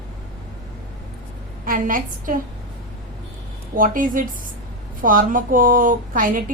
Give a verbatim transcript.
And next, what is its pharmacokinetic